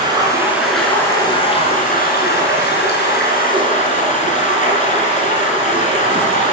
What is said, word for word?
(no speech)